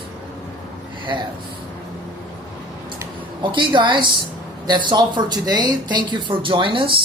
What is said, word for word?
have. Okay guys, that's all for today. Thank you for joining us.